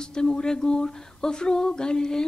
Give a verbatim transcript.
Moster går och frågar henne.